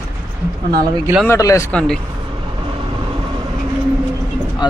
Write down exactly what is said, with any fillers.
నలభై కిలోమీటర్లు వేసుకోండి.